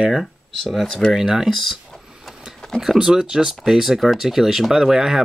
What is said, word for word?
there, so that's very nice. It comes with just basic articulation. By the way, I have